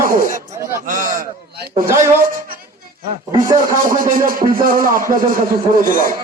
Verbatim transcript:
যাই হোক বিচার কাউকে দিলে বিচার হলো আপনাদের কাছে ছেড়ে দিলাম।